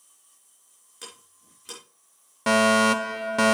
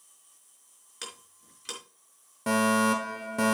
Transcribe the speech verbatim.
(no speech)